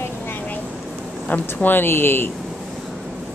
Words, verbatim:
I'm twenty-eight.